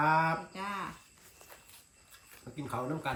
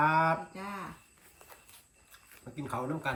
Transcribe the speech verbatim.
ครับจ้ามากินข้าวน้ำกัน